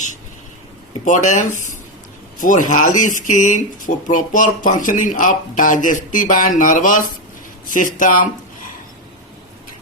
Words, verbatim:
Importance for healthy skin, for proper functioning of digestive and nervous system,